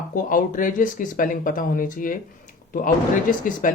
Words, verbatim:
आपको आउटरेजियस की स्पेलिंग पता होनी चाहिए। तो आउटरेजियस की स्पेलिंग